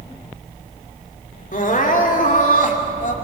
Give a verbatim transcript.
(no speech)